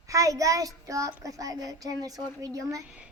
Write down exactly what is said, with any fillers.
Hi guys, तो आपका स्वागत है मेरे शॉर्ट वीडियो में।